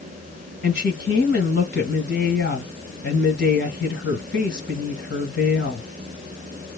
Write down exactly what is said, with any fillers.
And she came and looked at Medea, and Medea hid her face beneath her veil.